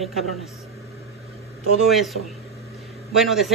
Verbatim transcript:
cabrones. Todo eso. Bueno, de